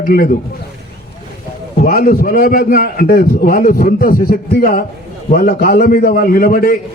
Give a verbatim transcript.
లేదు. వాళ్ళు స్వలాభంగా అంటే వాళ్ళు సొంత శక్తిగా వాళ్ళ కాళ్ళ మీద వాళ్ళు నిలబడి